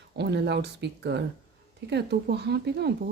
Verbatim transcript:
On a loud speaker, ठीक है। तो वहाँ पे ना बहुत